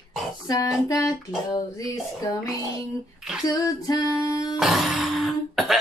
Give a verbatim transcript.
Santa Claus is coming to town.